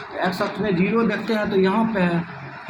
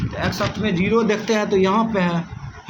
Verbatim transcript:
x अक्ष में zero देखते हैं तो यहाँ पे है,